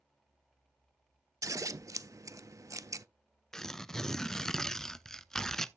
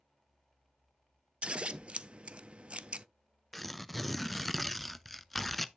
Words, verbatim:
(no speech)